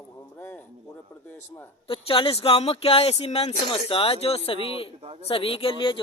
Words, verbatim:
घूम रहे हैं पूरे प्रदेश में। तो चालीस गाँव में क्या ऐसी मेन समस्या है जो सभी सभी के लिए जो